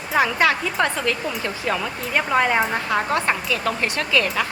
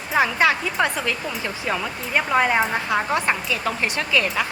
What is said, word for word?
หลังจากที่เปิดสวิตช์ปุ่มเขียวๆเมื่อกี้เรียบร้อยแล้วนะคะก็สังเกตตรง pressure gauge นะคะ